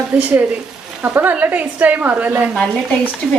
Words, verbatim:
അത് ശരി. അപ്പൊ നല്ല ടേസ്റ്റ് ആയി മാറും അല്ലേ? നല്ല ടേസ്റ്റ്